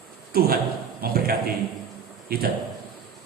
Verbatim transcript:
Tuhan memberkati kita.